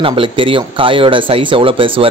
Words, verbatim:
நம்மளுக்கு தெரியும் காயோட சைஸ் எவ்வளோ பெருசு